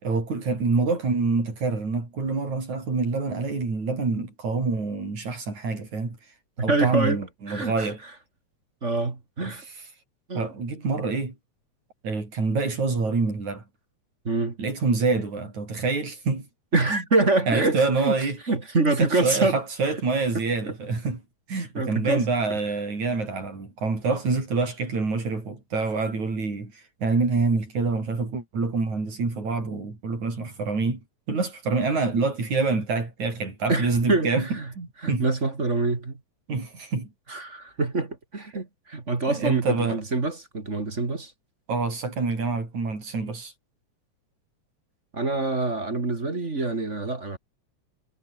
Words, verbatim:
هو كل كان الموضوع كان متكرر، ان أنا كل مره مثلا اخد من اللبن الاقي اللبن قوامه مش احسن حاجه، فاهم؟ او ايوه ايوه. طعمه متغير. اه. جيت مره ايه، آه، كان باقي شويه صغيرين من اللبن، مم. لقيتهم زادوا بقى، انت متخيل؟ عرفت بقى ان هو ايه، خد شويه، بتكسر. حط شويه ميه زياده ف... وكان باين بتكسر. بقى جامد على القوام بتاعه. رحت نزلت بقى شكيت للمشرف وبتاع، وقعد يقول لي يعني مين هيعمل كده ومش عارف إيه، كلكم مهندسين في بعض وكلكم ناس محترمين. كل الناس محترمين، انا دلوقتي في لبن بتاعي اتاخد، انت عارف الازازه دي بكام؟ ناس محترمين. انتوا اصلا انت كنتوا بقى، مهندسين بس، كنتوا مهندسين بس. اه السكن الجامعه بيكون مهندسين بس. انا انا بالنسبه لي يعني أنا لا،